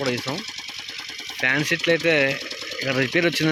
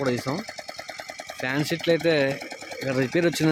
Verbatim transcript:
కూడా ఇస్తాం. ఫ్యాన్ సెట్లు అయితే ఇక్కడ రిపేర్ వచ్చింది.